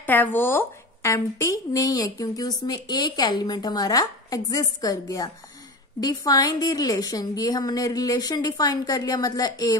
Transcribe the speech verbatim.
है वो एम्प्टी नहीं है क्योंकि उसमें एक एलिमेंट हमारा एग्जिस्ट कर गया। डिफाइन द रिलेशन, ये हमने रिलेशन डिफाइन कर लिया, मतलब ए